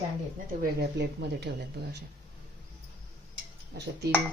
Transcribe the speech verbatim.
कांदे आहेत ना ते वेगळ्या प्लेटमध्ये ठेवलेत बघा. अशा अशा तीन